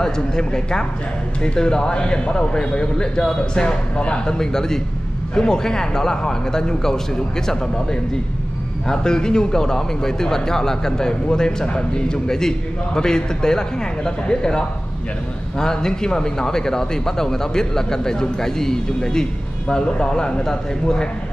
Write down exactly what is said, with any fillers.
dùng thêm một cái cáp, thì từ đó anh Hiển bắt đầu về với huấn luyện cho đội sale. Và bản thân mình đó là gì, cứ một khách hàng đó là hỏi người ta nhu cầu sử dụng cái sản phẩm đó để làm gì, à, từ cái nhu cầu đó mình mới tư vấn cho họ là cần phải mua thêm sản phẩm gì, dùng cái gì. Bởi vì thực tế là khách hàng người ta không biết cái đó. Dạ, đúng rồi. À, nhưng khi mà mình nói về cái đó thì bắt đầu người ta biết là cần phải dùng cái gì, dùng cái gì, và lúc đó là người ta thấy mua thêm.